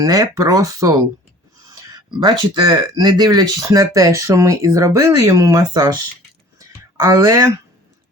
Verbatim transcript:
не просол. Бачите, не дивлячись на те, що ми і зробили йому масаж, але